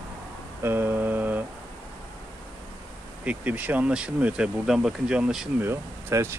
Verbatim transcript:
Ee, pek de bir şey anlaşılmıyor tabi. Buradan bakınca anlaşılmıyor. Ters